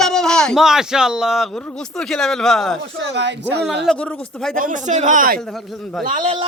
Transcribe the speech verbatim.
ভাই মাশাআল্লাহ গরুর গোশত খেলাবেন ভাই অবশ্যই ভাই গরু নালে গরুর গোশত ভাই দেখেন অবশ্যই ভাই লালে